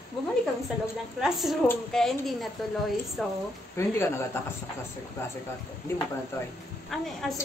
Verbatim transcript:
Bumalik kami sa loob ng classroom, kaya hindi natuloy. So, pero hindi ka nagatakas sa klase ka. Hindi mo pa na-try? Ano, as